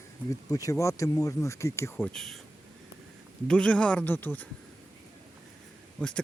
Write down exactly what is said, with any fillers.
Відпочивати можна скільки хочеш. Дуже гарно тут. Ось